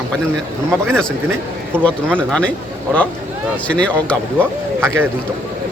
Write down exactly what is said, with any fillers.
Panjang rumah baginya sendiri, puluhan rumah nane, orang sini orang gabung juga, haknya itu.